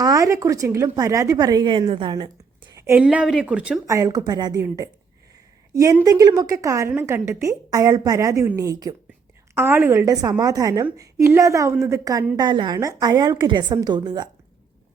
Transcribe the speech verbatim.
ആരെക്കുറിച്ചെങ്കിലും പരാതി പറയുക എന്നതാണ്. എല്ലാവരെക്കുറിച്ചും അയാൾക്ക് പരാതിയുണ്ട്. എന്തെങ്കിലുമൊക്കെ കാരണം കണ്ടെത്തി അയാൾ പരാതി ഉന്നയിക്കും. ആളുകളുടെ സമാധാനം ഇല്ലാതാവുന്നത് കണ്ടാലാണ് അയാൾക്ക് രസം തോന്നുക.